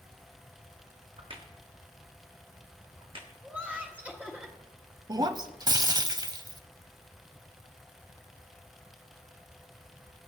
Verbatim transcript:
What? Whoops.